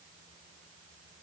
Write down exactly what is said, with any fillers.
(no speech)